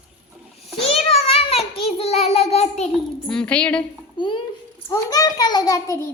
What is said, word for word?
Hero தான் எனக்கு இதுல அழகா தெரியுது. ம் கையெடு. உங்களுக்கு அழகா தெரியுது.